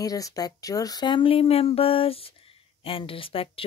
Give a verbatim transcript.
Respect your family members and respect your